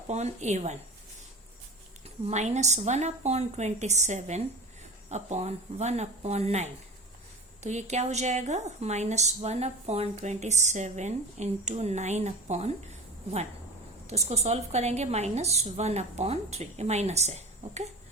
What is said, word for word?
upon A one minus one upon twenty-seven upon one upon nine. तो ये क्या हो जाएगा, minus one upon twenty seven into nine upon one. तो इसको सॉल्व करेंगे, minus one upon three, minus है, ओके.